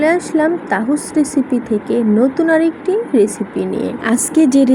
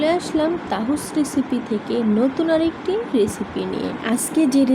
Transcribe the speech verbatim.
চলে আসলাম তাহুস রেসিপি থেকে নতুন আরেকটি রেসিপি নিয়ে। আজকে যে